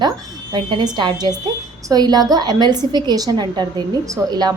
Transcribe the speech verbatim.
వెంటనే స్టార్ట్ చేస్తే. సో ఇలాగా ఎమల్సిఫికేషన్ అంటారు దీన్ని. సో ఇలా